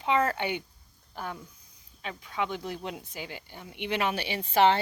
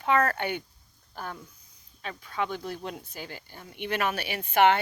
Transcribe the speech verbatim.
part, I, um, I probably wouldn't save it. Um, even on the inside,